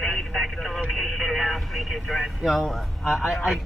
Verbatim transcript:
He's back at the location now, making threats. You know, I, I,